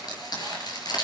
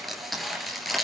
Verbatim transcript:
(no speech)